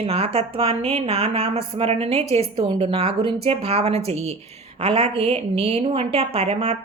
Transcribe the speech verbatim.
నా తత్వాన్నే నా నామస్మరణనే చేస్తూ ఉండు, నా గురించే భావన చెయ్యి. అలాగే నేను అంటే ఆ పరమాత్మ